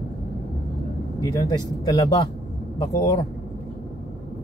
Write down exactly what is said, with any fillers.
Dito na tayo sa Talaba, Bacoor.